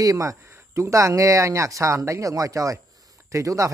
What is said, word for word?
Khi mà chúng ta nghe nhạc sàn đánh ở ngoài trời thì chúng ta phải